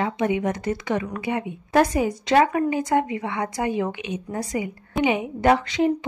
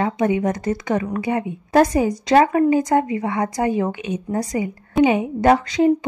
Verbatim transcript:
परिवर्तित करून घ्यावी। तसेच ज्या कन्येचा विवाहाचा योग येत नसेल तिने दक्षिण